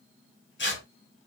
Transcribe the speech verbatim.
(no speech)